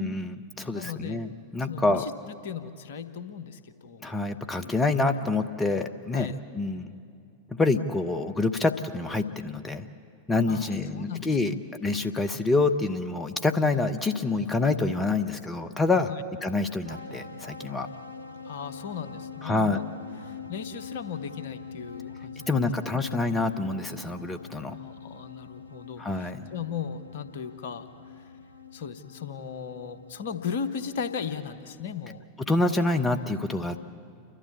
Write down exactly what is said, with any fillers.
うん、そうですね。なので、なんもう無視かするっていうのも辛いと思うんですけど。はい、やっぱ関係ないなと思って、ね、ええ。うん。やっぱりこうグループチャットとかにも入ってるので、何ああ、そう日のなんですね。時、練習会するよっていうのにも行きたくないな、いちいちもう行かないとは言わないんですけど、ただ、はい。行かない人になって、最近は。ああ、そうなんですね。はい。もう、練習すらもできないっていう感じいてもなんか楽しくないなと思うんですよ、そのグループとの。ああ、なるほど。はい。じゃあもう、なんというか、そうですね、そのそのグループ自体が嫌なんですね、もう。大人じゃないなっていうことが